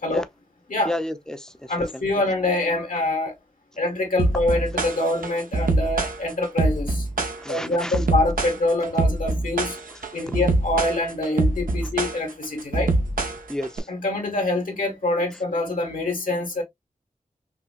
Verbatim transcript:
Hello. Yeah, Yeah, yeah, yes, yes, yes, we and can hear fuel you. and uh, um, uh, electrical provided to the government and uh, enterprises. For Mm-hmm. example, Bharat Petrol and also the fuels, Indian Oil and uh, N T P C electricity, right? Yes. And coming to the healthcare products and also the medicines,